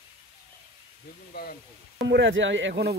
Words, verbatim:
বেগুন বাগান করে আমরা আছে এখনো